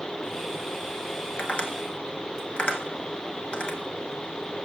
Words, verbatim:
(no speech)